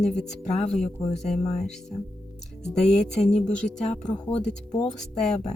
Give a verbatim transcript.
не від справи, якою займаєшся. Здається, ніби життя проходить повз тебе,